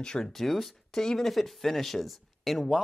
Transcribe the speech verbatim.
introduce to even if it finishes. And while